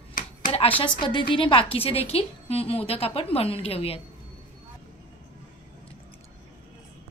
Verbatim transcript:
तर अशाच पद्धतीने बाकीचे देखील मोदक आपण बनवून घेऊयात।